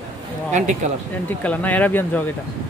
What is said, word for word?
antique colour antique colour না Arabian jug এটা